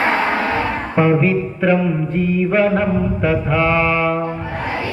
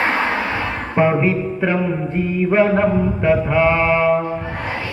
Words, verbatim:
పవిత్రం జీవనం తథా